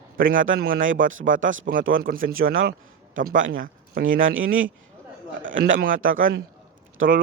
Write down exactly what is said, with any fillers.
peringatan mengenai batas-batas pengetahuan konvensional. Tampaknya penghinaan ini hendak mengatakan terlalu